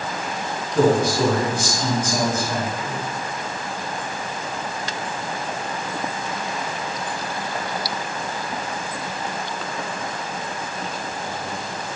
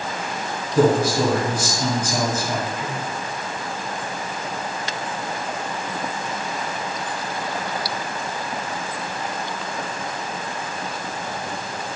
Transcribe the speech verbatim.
Piltosaur is unsatisfactory.